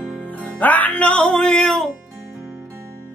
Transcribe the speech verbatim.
I know you